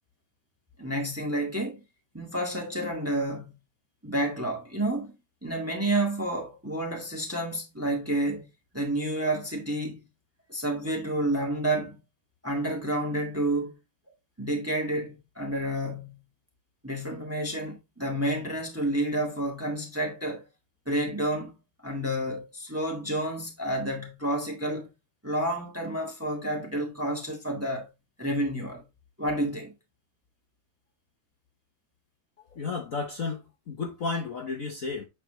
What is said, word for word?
Next thing like a infrastructure and uh, backlog. You know, in a many of uh, older systems like uh, the New York City subway to London, undergrounded to decade under uh, deformation, the maintenance to lead of uh, construct uh, breakdown and uh, slow zones are that classical long term of uh, capital cost for the revenue. What do you think? Yeah, that's a good point. What did you say?